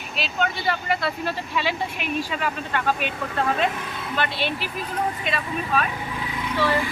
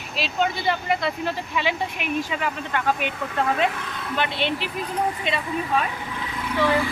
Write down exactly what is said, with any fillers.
এরপর যদি আপনারা ক্যাসিনোতে খেলেন তো সেই হিসাবে আপনাদের টাকা পেড করতে হবে, বাট এন্ট্রি ফিগুলো হচ্ছে এরকমই হয়। তো